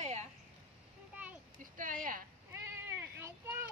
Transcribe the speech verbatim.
इष्ट आया?